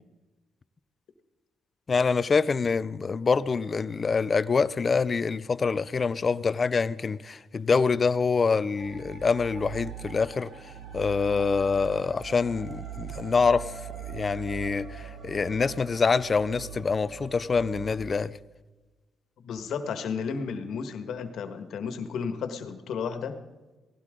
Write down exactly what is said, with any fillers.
يعني انا شايف ان برضو ال- ال- الاجواء في الاهلي الفتره الاخيره مش افضل حاجه. يمكن الدوري ده هو ال- الامل الوحيد في الاخر، آه، عشان نعرف يعني الناس ما تزعلش او الناس تبقى مبسوطه شويه من النادي الاهلي. بالظبط، عشان نلم الموسم بقى. انت انت الموسم كله ما خدتش غير بطوله واحده.